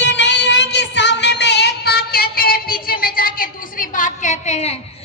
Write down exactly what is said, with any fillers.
ये नहीं है कि सामने में एक बात कहते हैं, पीछे में जाके दूसरी बात कहते हैं।